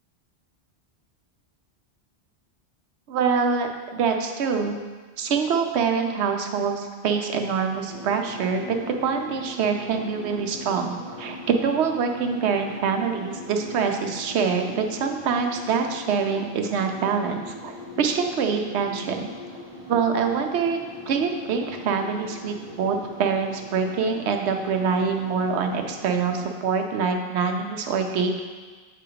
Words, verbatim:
Well, that's true. Single parent households face enormous pressure, but the bond they share can be really strong. In dual working parent families, the stress is shared, but sometimes that sharing is not balanced, which can create tension. Well, I wonder, do you think families with both parents working end up relying more on external support like nannies or daycare?